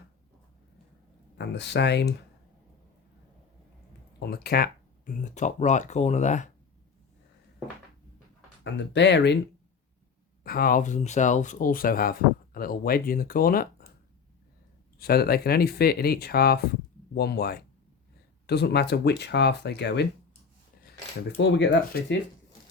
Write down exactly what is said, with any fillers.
and the same on the cap in the top right corner there. And the bearing halves themselves also have a little wedge in the corner so that they can only fit in each half one way. Doesn't matter which half they go in. And before we get that fitted,